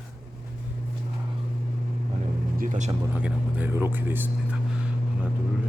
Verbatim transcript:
안에 없는지 다시 한번 확인하고, 네, 이렇게 돼 있습니다. 하나, 둘,